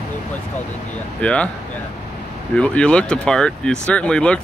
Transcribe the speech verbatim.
A little place called India. Yeah? Yeah. You, you looked the part. You certainly looked